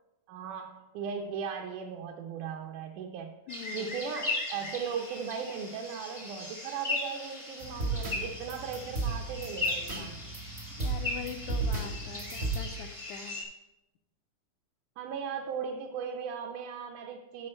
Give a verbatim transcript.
हाँ, ये ये यार ये बहुत बुरा हो रहा है, ठीक है। क्योंकि ना ऐसे लोग की तो भाई मेंटल हालत बहुत ही खराब हो जाएगी, उनकी दिमाग वाला इतना प्रेशर कहाँ से झेलेगा इंसान। यार वही तो बात है, क्या कर सकते हैं। हमें यहाँ थोड़ी सी कोई भी हमें यहाँ हमारी चीज